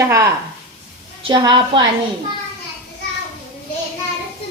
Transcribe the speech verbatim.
चहा चहा पाणी